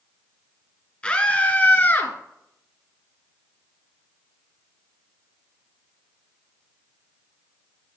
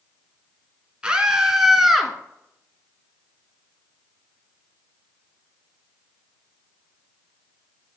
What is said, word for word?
(no speech)